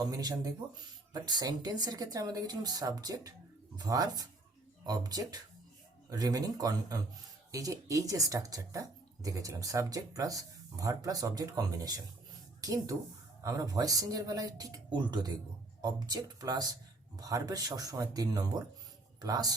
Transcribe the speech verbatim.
Combination দেখব। But সেন্টেন্সের ক্ষেত্রে আমরা দেখেছিলাম সাবজেক্ট, ভার্ব, অবজেক্ট, রিমেনিং কন এই যে এই যে স্ট্রাকচারটা দেখেছিলাম, subject plus verb plus object combination. কিন্তু আমরা ভয়েস চেঞ্জের বেলায় ঠিক উল্টো দেখব, অবজেক্ট প্লাস ভার্বের সবসময় তিন নম্বর প্লাস